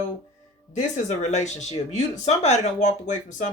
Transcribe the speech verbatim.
This is a relationship. You somebody done walked away from somebody